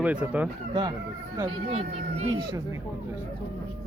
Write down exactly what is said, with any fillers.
Дивіться, так? Так, так, ну, більше з них.